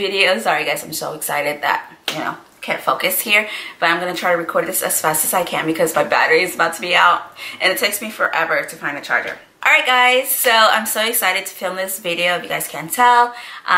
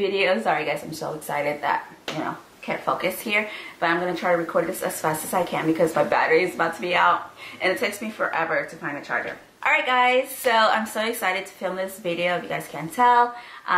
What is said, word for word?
video. Sorry guys, I'm so excited that, you know, can't focus here, but I'm gonna try to record this as fast as I can because my battery is about to be out and it takes me forever to find a charger. Alright guys, so I'm so excited to film this video, if you guys can't tell.